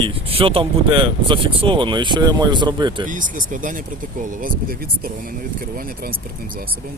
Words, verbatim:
Що там буде зафіксовано і що я маю зробити? Після складання протоколу вас буде відсторонено від керування транспортним засобом.